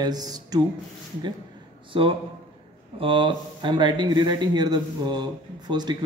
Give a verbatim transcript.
as two. Okay, so uh, I am writing rewriting here the uh, first equation.